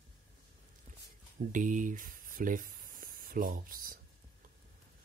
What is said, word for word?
D flip flops.